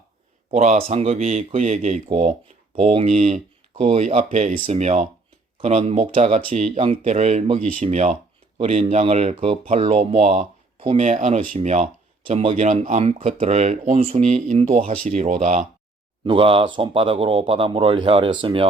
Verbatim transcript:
보라, 상급이 그에게 있고 보응이 그의 앞에 있으며 그는 목자같이 양떼를 먹이시며 어린 양을 그 팔로 모아 품에 안으시며 젖먹이는 암컷들을 온순히 인도하시리로다. 누가 손바닥으로 바닷물을 헤아렸으며